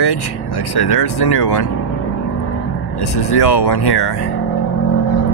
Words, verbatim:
Like I said, there's the new one. This is the old one here.